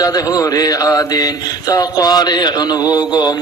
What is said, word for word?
تدهور عاد تقارع وقوم